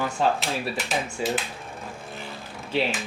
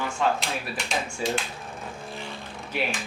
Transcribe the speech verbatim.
I'll stop playing the defensive game.